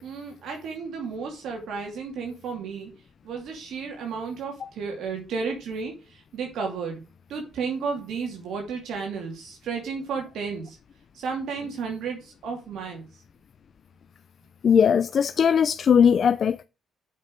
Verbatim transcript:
Mm, I think the most surprising thing for me was the sheer amount of ter- uh, territory they covered. To think of these water channels stretching for tens, sometimes hundreds of miles. Yes, the scale is truly epic.